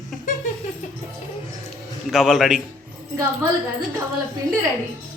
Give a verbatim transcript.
గవ్వలు రెడీ. గవ్వలు కాదు, గవ్వల పిండి రెడీ.